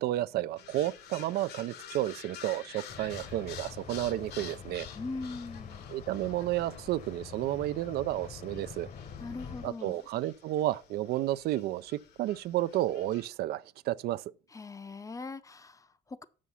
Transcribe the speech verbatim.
凍野菜は凍ったまま加熱調理すると食感や風味が損なわれにくいですね。うーん、炒め物やスープにそのまま入れるのがおすすめです。なるほあと、ど。加熱後は余分な水分をしっかり絞ると美味しさが引き立ちます。へえ。他